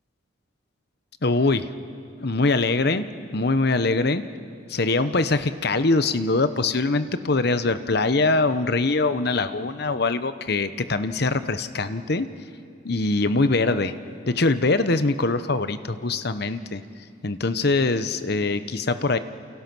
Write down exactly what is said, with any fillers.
Uy, muy alegre, muy, muy alegre. Sería un paisaje cálido, sin duda. Posiblemente podrías ver playa, un río, una laguna o algo que, que también sea refrescante y muy verde. De hecho, el verde es mi color favorito, justamente. Entonces, eh, quizá por ahí.